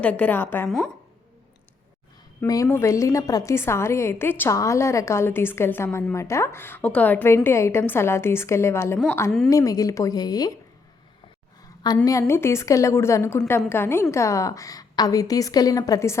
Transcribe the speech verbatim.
దగ్గర ఆపాము. మేము వెళ్ళిన ప్రతిసారి అయితే చాలా రకాలు తీసుకెళ్తామన్నమాట. ఒక ట్వంటీ ఐటమ్స్ అలా తీసుకెళ్లే వాళ్ళము. అన్నీ మిగిలిపోయాయి. అన్నీ అన్నీ తీసుకెళ్ళకూడదు అనుకుంటాం, కానీ ఇంకా అవి తీసుకెళ్ళిన ప్రతిసారి